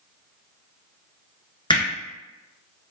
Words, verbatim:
(no speech)